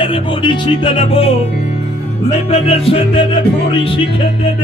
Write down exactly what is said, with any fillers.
Le